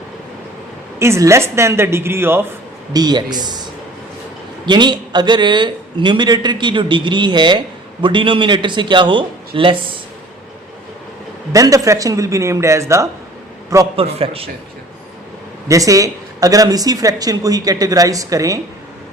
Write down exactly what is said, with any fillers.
Is less than the degree of D x. यानी अगर numerator की जो डिग्री है वो डिनोमिनेटर से क्या हो, less, then the fraction will be named as the proper fraction. जैसे अगर हम इसी फ्रैक्शन को ही कैटेगराइज करें